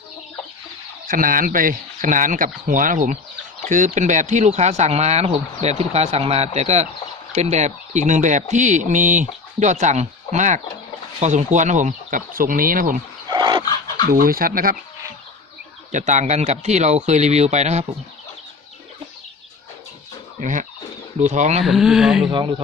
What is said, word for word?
ขนานไปขนานกับหัวนะผมคือเป็นแบบที่ลูกค้าสั่งมานะผมแบบที่ลูกค้าสั่งมาแต่ก็เป็นแบบอีกหนึ่งแบบที่มียอดสั่งมากพอสมควรนะผมกับทรงนี้นะผมดูให้ชัดนะครับจะต่างกันกับที่เราเคยรีวิวไปนะครับผมเห็นไหมฮะดูท้องนะผมดูท้องดูท้องดูท้อง